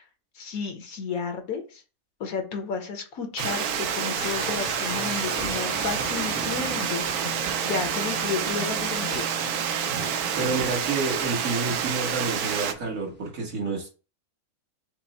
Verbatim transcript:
Si, si ardes, o sea, tú vas a escuchar que como todo se va quemando, como va sintiendo, ya como si yo tuviera que sentir. Pero mira que el fibro tiene también lleva calor, porque si no es